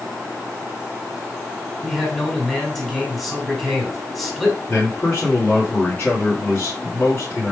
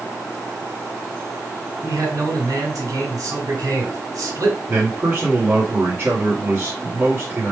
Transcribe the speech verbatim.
He had known a man to gain the silver tail, split. And personal love for each other was most in